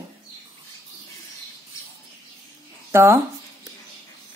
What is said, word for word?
त